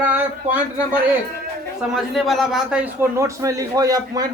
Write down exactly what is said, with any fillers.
point number एक, समझने वाला बात है, इसको नोट्स में लिखो या पॉइंट